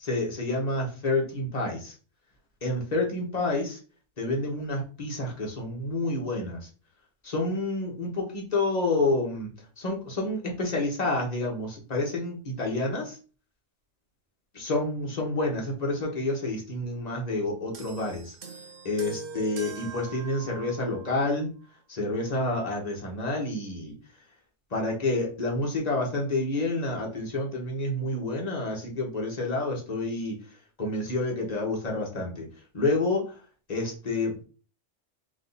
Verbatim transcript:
se, se llama thirteen Pies. En thirteen Pies te venden unas pizzas que son muy buenas. Son un poquito, son, son especializadas, digamos, parecen italianas, son, son buenas, es por eso que ellos se distinguen más de o- otros bares. Este, y pues tienen cerveza local, cerveza artesanal y para que la música bastante bien, la atención también es muy buena, así que por ese lado estoy convencido de que te va a gustar bastante. Luego, este,